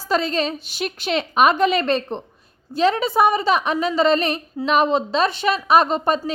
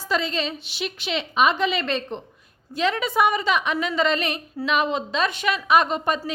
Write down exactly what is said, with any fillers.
ತಪ್ಪಿತಸ್ಥರಿಗೆ ಶಿಕ್ಷೆ ಆಗಲೇಬೇಕು. ಎರಡು ಸಾವಿರದ ಹನ್ನೊಂದರಲ್ಲಿ ನಾವು ದರ್ಶನ್ ಹಾಗೂ ಪತ್ನಿ